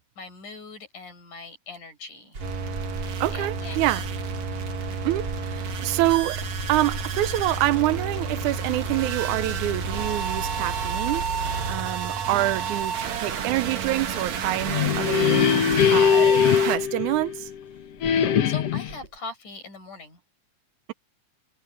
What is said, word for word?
my mood and my energy. Okay, And yeah. then Mhm. So, um, first of all, I'm wondering if there's anything that you already do. Do you use caffeine? Um, or do you take energy drinks or try any other uh, kind of stimulants? so I have coffee in the morning.